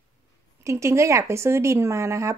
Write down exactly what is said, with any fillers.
จริงๆก็อยากไปซื้อดินมานะคะ